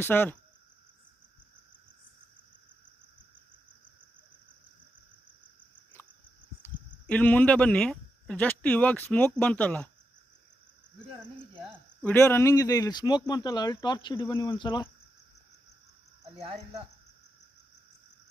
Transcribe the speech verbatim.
Sir ಇಲ್ಲಿ ಮುಂದೆ ಬನ್ನಿ. ಜಸ್ಟ್ ಇವಾಗ ಸ್ಮೋಕ್ ಬಂತಲ್ಲ, ವಿಡಿಯೋ ರನ್ನಿಂಗ್ ಇದೆ. ಇಲ್ಲಿ ಸ್ಮೋಕ್ ಬಂತಲ್ಲ, ಅಲ್ಲಿ ಟಾರ್ಚ್ ಹಿಡಿ ಬನ್ನಿ ಒಂದ್ಸಲ. ಅಲ್ಲಿ ಯಾರಿಲ್ಲ.